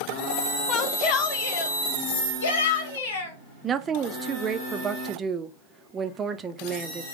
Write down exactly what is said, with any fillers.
We'll kill you! Get out here! Nothing was too great for Buck to do when Thornton commanded.